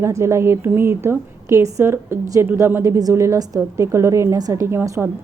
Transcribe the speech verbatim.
घातलेलं आहे. तुम्ही इथं केसर जे दुधामध्ये भिजवलेलं असतं ते कलर येण्यासाठी किंवा स्वाद